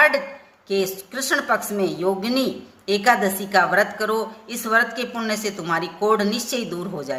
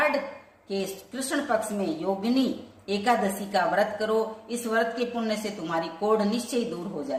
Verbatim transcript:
कि कृष्ण पक्ष में योगिनी एकादशी का व्रत करो। इस व्रत के पुण्य से तुम्हारी कोढ़ निश्चय दूर हो जाए।